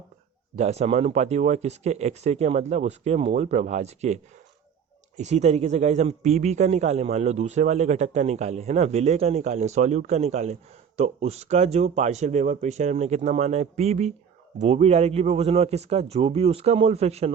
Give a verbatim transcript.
समानुपाती हुआ किसके, एक्स ए के, मतलब उसके मोल प्रभाज्य के। इसी तरीके से गाइस हम पी बी का निकालें, मान लो दूसरे वाले घटक का निकालें, है ना, विलय का निकालें, सॉल्यूट का निकालें, तो उसका जो पार्शियल वेपर प्रेशर हमने कितना माना है, पी बी, वो भी डायरेक्टली प्रोपोर्शनल होगा किसका, जो भी उसका मोल फ्रिक्शन